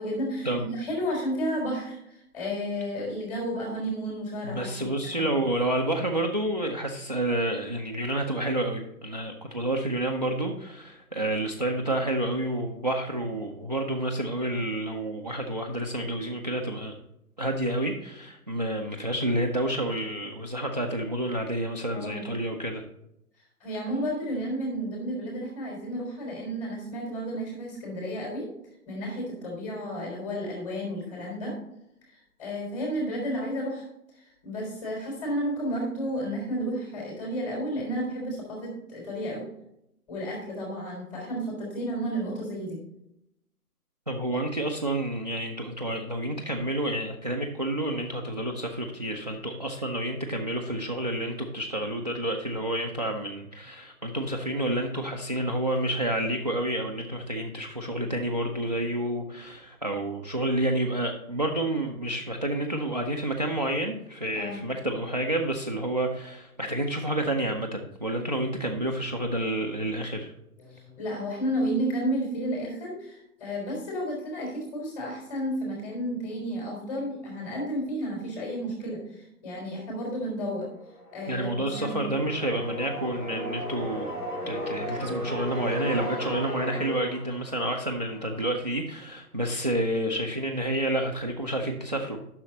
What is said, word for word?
جدًا، طب هي حلوة عشان فيها بحر، آآ الجو بقى honeymoon وشهر بس عسل بصي، وكده. لو لو على البحر برضو حاسس آه، يعني اليونان هتبقى حلوة قوي. انا كنت بدور في اليونان برضو. آه، الستايل بتاعها حلو قوي وبحر، وبرضه مناسب قوي لو واحد وواحدة لسه متجوزين وكده، تبقى هادية قوي. ما ما فيهاش اللي هي الدوشة وال- والزحمة بتاعت المدن العادية مثلا زي آه. إيطاليا وكده. هي عمومًا برضه اليونان من ضمن البلاد اللي إحنا عايزين نروحها، لإن أنا سمعت برضه إن هي شبه إسكندرية أوي، من ناحية الطبيعة اللي هو الألوان والكلام ده، آآ فهي من البلاد اللي عايزة أروحها. بس حاسة إن أنا ممكن برضه إن إحنا نروح إيطاليا الأول، لإن أنا باحب ثقافة إيطاليا أوي، والأكل طبعًا، فإحنا مخططين عمومًا لنقطة زي دي. طب هو انت اصلا يعني انتوا انتوا ناويين تكملوا، يعني كلامك كله ان انتوا هتفضلوا تسافروا كتير، فانتوا اصلا ناويين تكملوا في الشغل اللي انتوا بتشتغلوه ده دلوقتي اللي هو ينفع من وانتوا مسافرين، ولا انتوا حاسين ان هو مش هيعليكوا قوي، او ان انتوا محتاجين تشوفوا شغل تاني برضو زيه، او شغل يعني يبقى برضو مش محتاج ان انتوا تبقوا قاعدين في مكان معين في آه. في مكتب او حاجة، بس اللي هو محتاجين تشوفوا حاجة تانية عامة، ولا انتوا ناويين تكملوا في الشغل ده لل- للآخر؟ لأ، هو إحنا ناويين نكمّل فيه للآخر، آآ بس لو جات لنا أكيد فرصة أحسن في مكان تاني أفضل، هنقدّم فيها ما فيش أي مشكلة، يعني إحنا برضه بندوّر. يعني آآ موضوع بس السفر ده مش هيبقى مانعكم ان ان انتوا ت- ت- تلتزموا بشغلانه معينه؟ يعني لو جت شغلانه معينه حلوه جدا مثلا او احسن من اللي انت دلوقتي دي، بس آه، شايفين ان هي لا هتخليكم مش عارفين تسافروا.